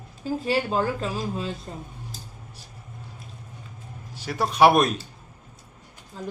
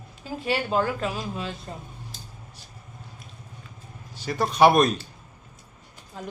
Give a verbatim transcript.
তুমি খেয়ে বলো কেমন হয়েছে। সে তো খাবোই।